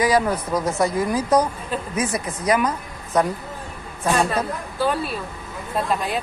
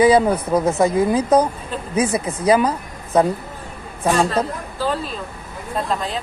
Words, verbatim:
Ya nuestro desayunito dice que se llama San, San Antonio. San Antonio, Santa María.